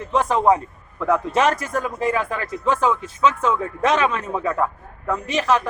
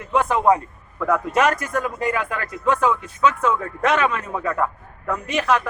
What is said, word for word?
دوه سوه والي خو دا تجار چې ظلم کوي را سره چې دوه سوه کې شپږ سوه ګټي دا رامانې مه ګټه د همدې خاطر